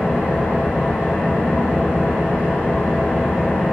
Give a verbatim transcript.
(no speech)